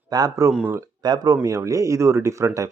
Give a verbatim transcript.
பேப்ரோமு பேப்ரோமியாவிலேயே இது ஒரு different type